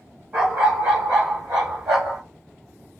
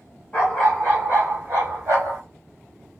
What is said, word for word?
(no speech)